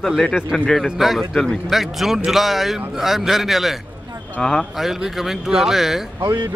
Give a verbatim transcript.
The latest and greatest dollars. Tell me. Next June, July, I I am there in L A. Uh huh. I will be coming to L A. How are you doing?